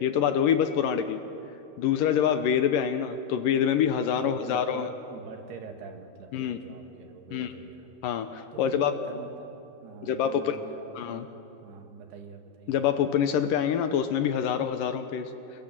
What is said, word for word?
ये तो बात हो गई बस पुराण की। दूसरा जब आप वेद पे आएंगे ना, तो वेद में भी हजारों हजारों। बढ़ते रहता है, मतलब हम्म। जो हम ये लोग हम्म। बोल रहे हैं। हाँ, तो और जब आप मतलब हाँ जब आप उप मतलब हाँ हाँ बताइए, आप बताइए। जब आप उपनिषद पे आएंगे ना, तो उसमें भी हजारों हजारों पेज।